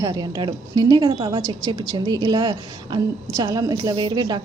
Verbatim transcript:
హరి అంటాడు. నిన్నే కదా బావా చెక్ చేయించింది, ఇలా చాలా ఇట్లా వేరు వేరు డాక్టర్